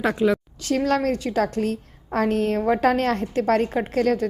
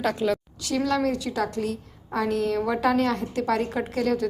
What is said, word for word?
टाकलं, शिमला मिरची टाकली आणि वटाणे आहेत ते बारीक कट केले होते